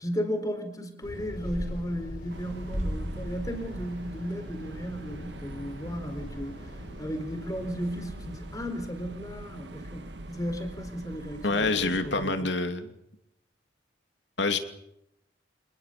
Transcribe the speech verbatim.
J'ai tellement pas envie de te spoiler, il faudrait que je t'envoie les, les meilleurs moments, mais en même temps, il y a tellement de, de mèmes derrière, il y a juste de voir avec, euh, avec des plans de The Office où tu dis ah, mais ça vient de là. C'est à chaque fois, c'est ça les réactions. Ouais, j'ai vu pas mal de. Ouais, j'-